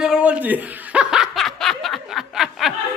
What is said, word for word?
বলছি